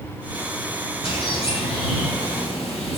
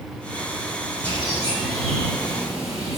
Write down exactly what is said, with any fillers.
(no speech)